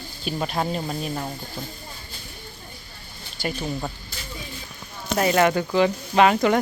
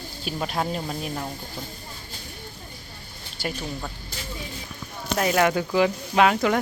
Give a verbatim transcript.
กินบ่ทันเนี่ยมันนี่เน่าทุกคนใส่ถุงก่อนได้แล้วทุกคนวางโทร